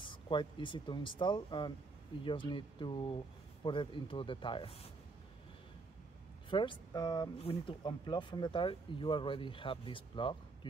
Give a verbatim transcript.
It's quite easy to install, and you just need to put it into the tire. First, um, we need to unplug from the tire. You already have this plug. You